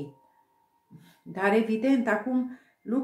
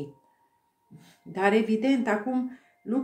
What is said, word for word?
Dar evident, acum